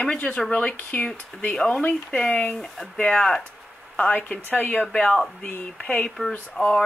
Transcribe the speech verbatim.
Images are really cute. The only thing that I can tell you about the papers are